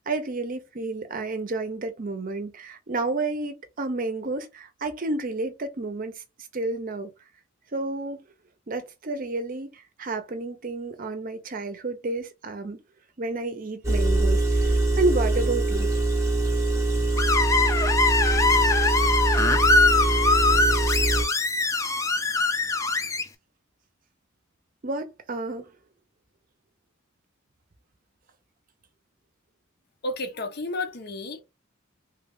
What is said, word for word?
I really feel I enjoying that moment. Now I eat uh, mangoes. I can relate that moment s- still now. So that's the really happening thing on my childhood days um, when I eat mangoes. And what about you? What? Uh, Okay, talking about me,